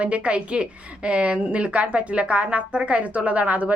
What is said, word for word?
എൻ്റെ കൈക്ക് നിൽക്കാൻ പറ്റില്ല, കാരണം അത്ര കരുത്തുള്ളതാണ്. അതുപോലെ